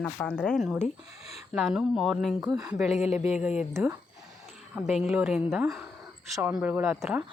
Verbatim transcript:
ಏನಪ್ಪ ಅಂದರೆ ನೋಡಿ, ನಾನು ಮಾರ್ನಿಂಗು ಬೆಳಗ್ಗೆಲೆ ಬೇಗ ಎದ್ದು ಬೆಂಗಳೂರಿಂದ ಶ್ರವಣಬೆಳಗೊಳ ಹತ್ರ